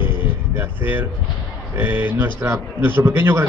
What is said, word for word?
de hacer eh, nuestra, nuestro pequeño